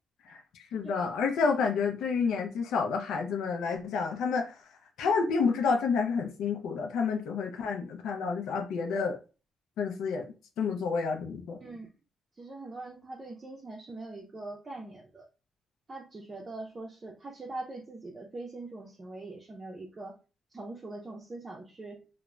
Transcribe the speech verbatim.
是的，而且我感觉对于年纪小的孩子们来讲，他们他们并不知道站台是很辛苦的，他们只会看看到就是啊别的粉丝也这么做，我也要这么做。嗯，其实很多人他对金钱是没有一个概念的，他只觉得说是他其实他对自己的追星这种行为也是没有一个成熟的这种思想去